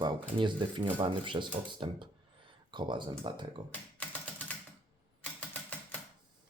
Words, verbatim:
wałka, niezdefiniowany przez odstęp koła zębatego.